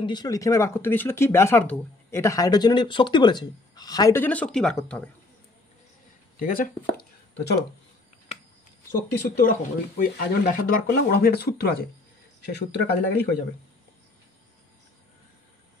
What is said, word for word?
দিয়েছিল লিথিয়ামের বার করতে দিয়েছিল কি ব্যাসার্ধ, এটা হাইড্রোজেনের শক্তি বলেছে, হাইড্রোজেনের শক্তি বার করতে হবে। ঠিক আছে, তো চলো শক্তি সূত্র ওরকম, ওই ওই আজ যেমন ব্যাসার্ধ বার করলাম ওরকম একটা সূত্র আছে, সেই সূত্রটা কাজে লাগালেই হয়ে যাবে।